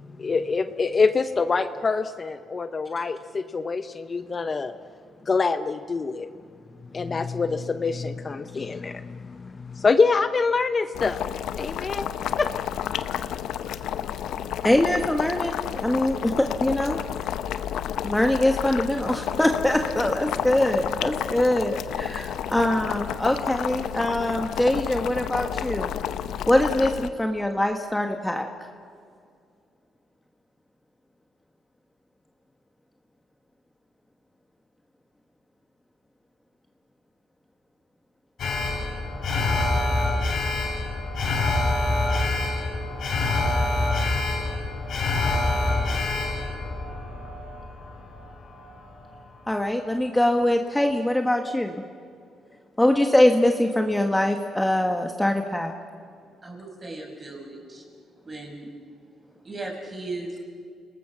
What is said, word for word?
If, if if it's the right person or the right situation, you're gonna gladly do it, and that's where the submission comes in there. So yeah, I've been learning stuff. Amen. Amen for learning. I mean, you know, learning is fundamental. So that's good. That's good. Um, okay, um, Deja, what about you? What is missing from your life starter pack? All right, let me go with Peggy. What about you? What would you say is missing from your life uh, starter pack? I would say a village. When you have kids